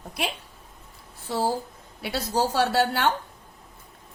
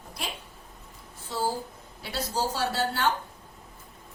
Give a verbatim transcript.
Okay, so let us go further now.